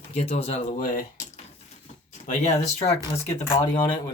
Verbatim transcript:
get those out of the way. But yeah, this truck, let's get the body on it.